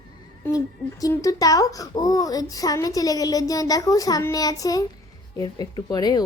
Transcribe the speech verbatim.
কিন্তু তাও ও সামনে চলে গেল, যে দেখো সামনে আছে। এর একটু পরে